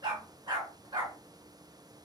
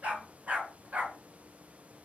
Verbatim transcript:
(no speech)